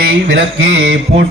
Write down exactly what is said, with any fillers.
விளக்கே போற்றி